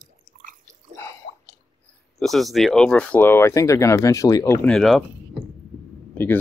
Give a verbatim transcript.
This is the overflow. I think they're going to eventually open it up because